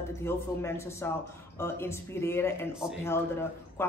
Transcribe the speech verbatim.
Dat het heel veel mensen zal uh, inspireren en ophelderen qua